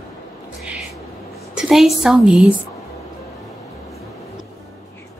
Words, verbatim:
Today's song is